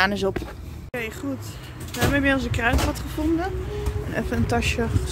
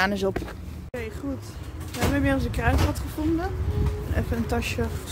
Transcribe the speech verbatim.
Aan is op. Oké, okay, goed. We hebben inmiddels een kruidvat gevonden. Even een tasje